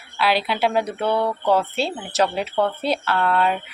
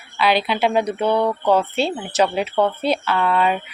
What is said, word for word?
আর এখানটা আমরা দুটো কফি মানে চকলেট কফি আর